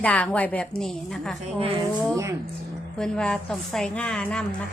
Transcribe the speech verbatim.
ด่างไว้แบบนี้นะคะโอ้เพิ่นว่าต้องใส่ง่านำนะคะ